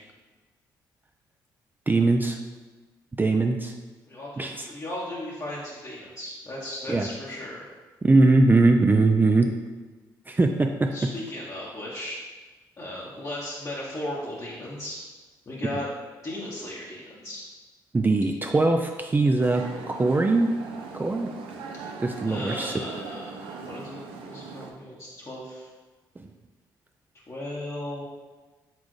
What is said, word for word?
Demons, Damons. We all do we all do we find some demons. That's Yeah. that's for sure. Mhm, mhm, mhm, mhm. Speaking of which, uh, less metaphorical demons, we got Demon Slayer demons. The twelfth Kiza Kori? Core? This lower suit. Uh, what is it? What's it called again? It's twelve. twelve.